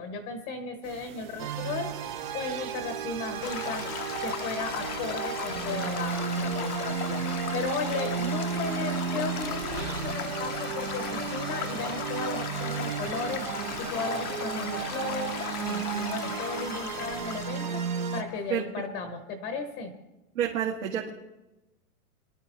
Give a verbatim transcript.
Yo pensé en ese, en el respirador o en esta resina junta que fuera acorde con toda la medicación. Pero oye, no sé qué hace por tu oficina y vemos todas las opciones de colores y todas las opciones de flores y todo para que de ahí partamos. ¿Te parece? Me parece, ya te...